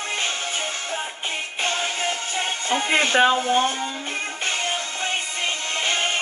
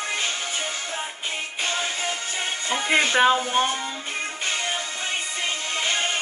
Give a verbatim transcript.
Okay, that one.